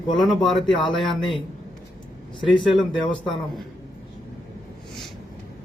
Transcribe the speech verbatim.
కొలన భారతి ఆలయాన్ని శ్రీశైలం దేవస్థానం